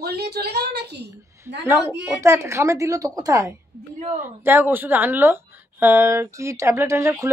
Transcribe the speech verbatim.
বললি চলে গেল নাকি? না ওটা একটা খামে দিল তো, কোথায় দিল? যাই হোক ওষুধ আনলো, কি ট্যাবলেট আনছে খুলে